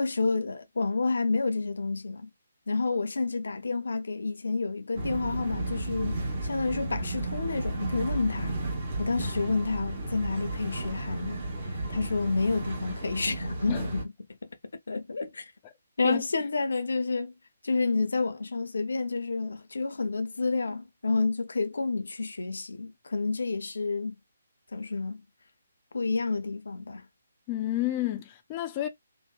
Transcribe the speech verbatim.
那时候的网络还没有这些东西嘛。然后我甚至打电话给以前有一个电话号码，就是相当于说百事通那种，你可以问他。我当时就问他在哪里可以学韩语，他说没有地方可以学。然后现在呢，就是就是你在网上随便就是就有很多资料，然后就可以供你去学习，可能这也是怎么说呢，不一样的地方吧。嗯，那所以